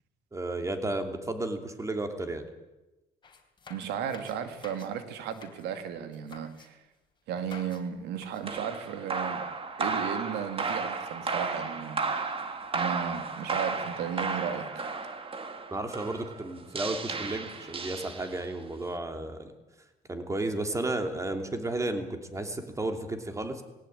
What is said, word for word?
آه، يعني انت بتفضل البوش بول ليج اكتر يعني؟ مش عارف مش عارف ما عرفتش احدد في الاخر يعني انا يعني مش ح- مش عارف آه، ايه ال- ايه النتيجة الاحسن الصراحة يعني. ما مش عارف انت ايه رأيك؟ ما اعرفش، انا برضو كنت في الاول بوش بول ليج عشان دي اسهل حاجه يعني، والموضوع آه، كان كويس. بس انا آه، مشكلتي الوحيده ان ما كنتش بحس بتطور في كتفي خالص.